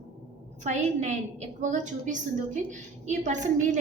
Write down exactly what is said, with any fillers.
Five nine ఎక్కువగా చూపిస్తుంది. Okay, ఈ పర్సన్ మీ